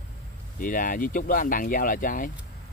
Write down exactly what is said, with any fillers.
Vậy là di chúc đó anh bàn giao lại cho ai?